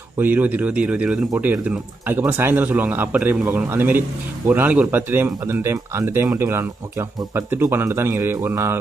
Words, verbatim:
ஒரு இருபது இருபது இருபது இருபதுன்னு போட்டு எடுத்துடணும். அதுக்கப்புறம் சாயந்தரம் சொல்லுவாங்க, அப்போ ட்ரை பண்ணி பார்க்கணும். அந்தமாரி ஒரு நாளைக்கு ஒரு பத்து டைம் பன்னெண்டு டைம் அந்த டைம் மட்டும் விளாடணும். ஓகே, ஒரு பத்து டு பன்னெண்டு தான் நீங்கள் ஒரு நாள்